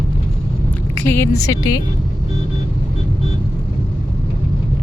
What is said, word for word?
Clean city.